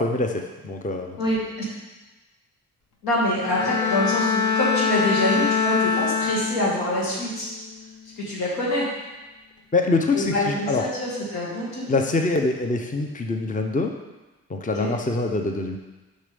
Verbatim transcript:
Oui, là, c'est fait, donc heu Oui. Non, mais après, dans le sens où comme tu l'as déjà lu, tu vois, tu es pas stressé à voir la suite, parce que tu la connais. Beh, le truc, Donc c'est que si j malgré ça, tu alors, vois, ça fait un bon la truc. série, elle est elle est finie depuis deux mille vingt-deux, donc la dernière OK. saison, elle date de deux